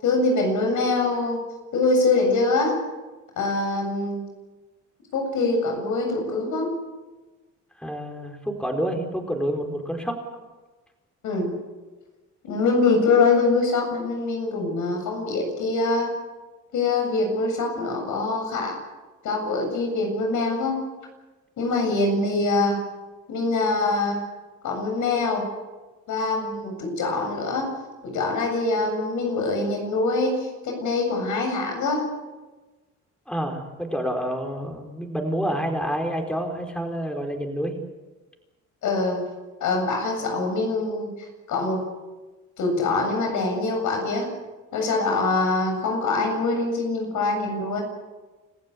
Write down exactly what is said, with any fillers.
Thường thì vẫn nuôi mèo từ hồi xưa đến giờ á. À, Phúc thì có nuôi thú cưng không? À, Phúc có nuôi, Phúc có nuôi một một con sóc. Ừ. Mình thì chưa nuôi nuôi sóc nên mình cũng không biết thì thì việc nuôi sóc nó có khác cho với cái việc nuôi mèo không? Nhưng mà hiện thì mình có nuôi mèo và một chú chó nữa. Chú chó này thì mình mới nhận nuôi cách đây khoảng hai tháng thôi. À, con chó đó bạn mua à hay là ai ai cho hay sao là gọi là nhận nuôi? Ờ, ờ bác hàng xóm mình có một chú chó nhưng mà đẻ nhiều quá kìa. Rồi sau đó không có ai nuôi nên mình qua nhận nuôi.